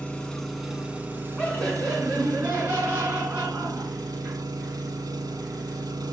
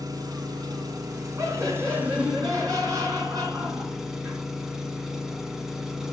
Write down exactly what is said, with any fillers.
(no speech)